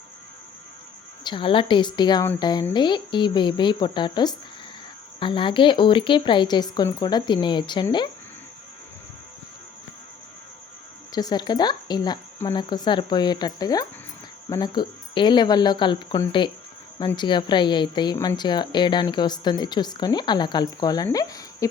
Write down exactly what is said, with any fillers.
చాలా టేస్టీగా ఉంటాయండి ఈ బేబీ పొటాటోస్. అలాగే ఊరికే ఫ్రై చేసుకొని కూడా తినేయచ్చండి. చూసారు కదా, ఇలా మనకు సరిపోయేటట్టుగా మనకు ఏ లెవెల్లో కలుపుకుంటే మంచిగా ఫ్రై అవుతాయి, మంచిగా వేయడానికి వస్తుంది చూసుకొని అలా కలుపుకోవాలండి.